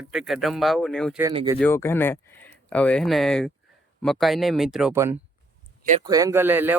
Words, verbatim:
cricket રમવા આવું ને એવું છે ને કે જો કે ને હવે એને મકાઈ નહીં મિત્રો પણ સરખો એંગલે લેવા